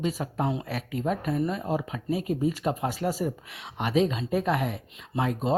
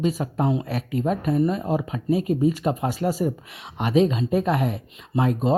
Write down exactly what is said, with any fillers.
भी सकता हूँ। एक्टिवा ठहरने और फटने के बीच का फासला सिर्फ आधे घंटे का है। My God,